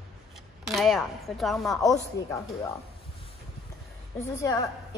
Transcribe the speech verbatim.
naja, ich würde sagen mal Ausleger höher. Das ist ja